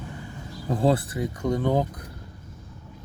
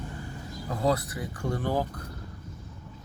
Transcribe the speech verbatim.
Гострий клинок.